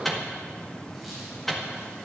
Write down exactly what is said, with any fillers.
(no speech)